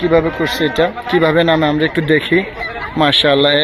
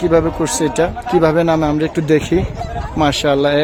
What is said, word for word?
কিভাবে করছে এটা, কিভাবে নামে আমরা একটু দেখি। মাশাআল্লাহ।